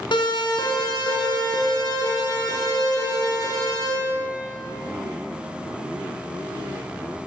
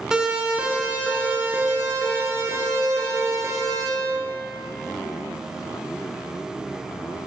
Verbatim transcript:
(no speech)